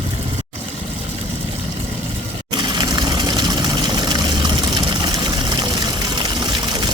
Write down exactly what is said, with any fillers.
(no speech)